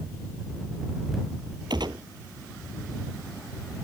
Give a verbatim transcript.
(no speech)